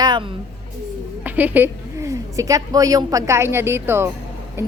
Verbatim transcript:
Sikat po yung pagkain niya dito.